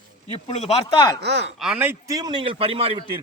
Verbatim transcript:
இப்பொழுது பார்த்தால் அனைத்தையும் நீங்கள் பரிமாறிவிட்டீர்கள்.